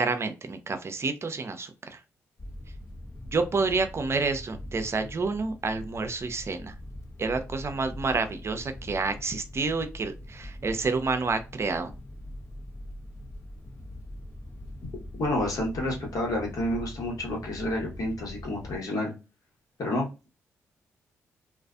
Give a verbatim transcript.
Claramente, mi cafecito sin azúcar. Yo podría comer esto, desayuno, almuerzo y cena. Es la cosa más maravillosa que ha existido y que el, el ser humano ha creado. Bueno, bastante respetable. A mí también me gusta mucho lo que es el gallo pinto, así como tradicional. Pero no,